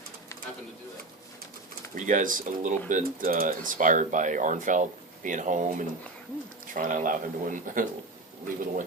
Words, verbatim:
happened to do that. Were you guys a little bit uh, inspired by Arnfeld being home and trying to allow him to win, leave with a win?